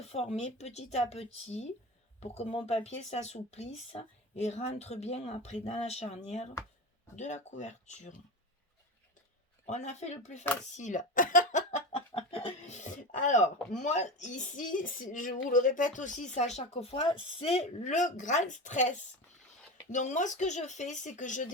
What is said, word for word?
former petit à petit pour que mon papier s'assouplisse et rentre bien après dans la charnière de la couverture. On a fait le plus facile. Alors, moi, ici, je vous le répète aussi ça à chaque fois, c'est le grand stress. Donc, moi, ce que je fais, c'est que je